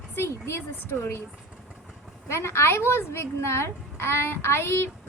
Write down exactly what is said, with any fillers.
See these stories. When I was beginner and I